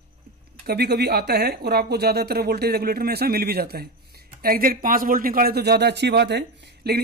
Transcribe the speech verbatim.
कभी कभी आता है और आपको ज्यादातर वोल्टेज रेगुलेटर में ऐसा मिल भी जाता है। एग्जैक्ट पांच वोल्ट निकाले तो ज्यादा अच्छी बात है, लेकिन